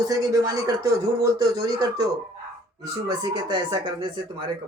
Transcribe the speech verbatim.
दूसरे की बेईमानी करते हो, झूठ बोलते हो, चोरी करते हो, यीशु मसीह कहता है ऐसा करने से तुम्हारे